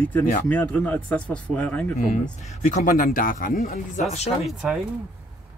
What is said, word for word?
Liegt ja nicht ja. mehr drin als das, was vorher reingekommen mhm. ist. Wie kommt man dann daran an diese Das Asche? Kann ich zeigen.